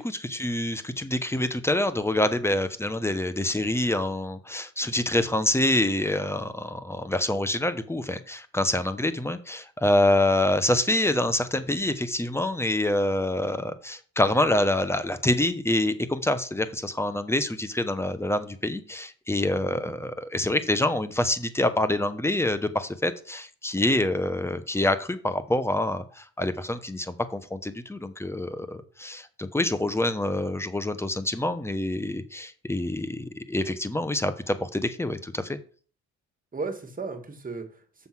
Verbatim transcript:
coup, ce que tu ce que tu me décrivais tout à l'heure, de regarder, beh, finalement des des des séries en sous-titrées français et heu, en version originale du coup, enfin, quand c'est en anglais du moins. Heu, ça se fait dans certains pays effectivement et heu, carrément la la la la télé est est comme ça. C'est-à-dire que ça sera en anglais sous-titré dans la dans la langue du pays et heu et c'est vrai que les gens ont une facilité à parler l'anglais, heu, de par ce fait, qui est, heu, qui est accrue par rapport à à des personnes qui n'y sont pas confrontées du tout donc heu donc oui, je rejoins, heu, je rejoins ton sentiment et et et effectivement, oui, ça a pu t'apporter des clés, ouais, tout à fait. Ouais, c'est ça. En plus, heu, c'est